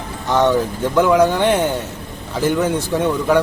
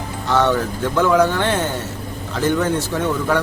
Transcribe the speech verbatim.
ఆ దెబ్బలు పడగానే అడిల్ పోయి తీసుకొని ఉరకడం